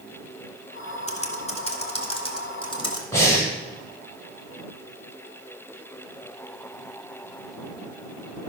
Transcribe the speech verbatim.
(no speech)